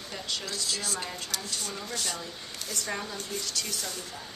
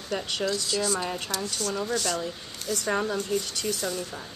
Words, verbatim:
that shows Jeremiah trying to win over Belly is found on page two seventy-five.